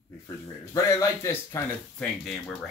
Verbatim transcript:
refrigerators. But I like this kind of thing, Dan, where we're